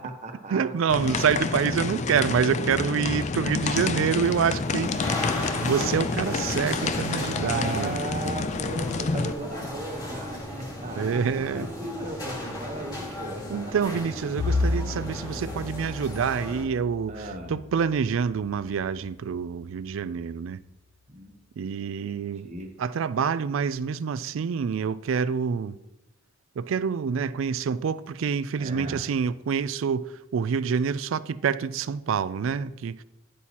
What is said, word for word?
Não, sair do país eu não quero, mas eu quero ir pro Rio de Janeiro. Eu acho que você é o cara certo para me ajudar. É. Então, Vinícius, eu gostaria de saber se você pode me ajudar aí. Eu estou planejando uma viagem para o Rio de Janeiro, né? E a trabalho, mas mesmo assim eu quero eu quero, né, conhecer um pouco, porque infelizmente assim eu conheço o Rio de Janeiro só aqui perto de São Paulo, né? Que